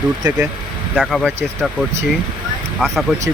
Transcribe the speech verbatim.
দূর থেকে দেখাবার চেষ্টা করছি। আশা করছি